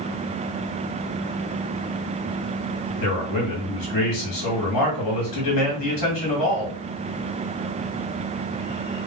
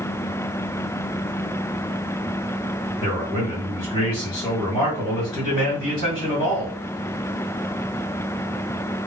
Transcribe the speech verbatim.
There are women whose grace is so remarkable as to demand the attention of all.